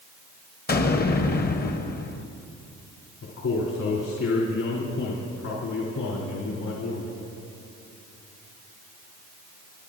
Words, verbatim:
Of course, I was scared beyond the point of properly applying any of my orders.